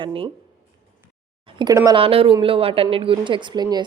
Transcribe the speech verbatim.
అన్నీ ఇక్కడ మా నాన్న రూమ్లో వాటన్నిటి గురించి ఎక్స్ప్లెయిన్ చేస్తాను.